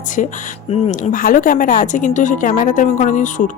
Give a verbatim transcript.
আছে, ভালো ক্যামেরা আছে, কিন্তু সেই ক্যামেরাতে আমি কোনোদিন শ্যুট